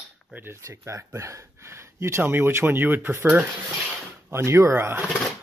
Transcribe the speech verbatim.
ready to take back. But you tell me which one you would prefer on your uh,